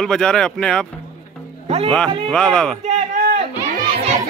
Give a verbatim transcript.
बजा रहे अपने आप। वाह वाह वाह वाह।